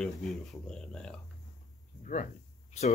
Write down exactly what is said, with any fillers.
Real beautiful there now. Right.